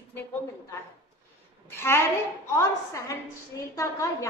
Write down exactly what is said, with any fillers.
सीखने को मिलता है। धैर्य और सहनशीलता का